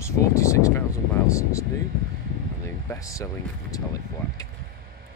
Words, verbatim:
forty-six thousand miles since new, and the best-selling metallic black.